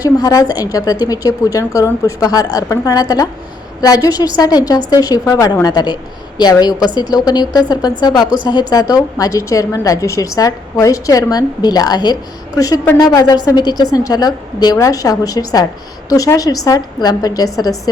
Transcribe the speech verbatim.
महाराज यांच्या प्रतिमेचे पूजन करून पुष्पहार अर्पण करण्यात आला। राजू शिरसाट यांच्या हस्ते श्रीफळ वाढवण्यात आले। यावेळी उपस्थित लोकनियुक्त सरपंच बापूसाहेब जाधव, माजी chairman Raju Shirsat, vice chairman भिला आहेर, कृषी उत्पन्न बाजार समितीचे संचालक देवराज शाहू शिरसाट, तुषार शिरसाट, ग्रामपंचायत सदस्य